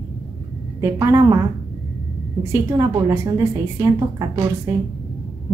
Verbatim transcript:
de Panamá existe una población de seiscientos catorce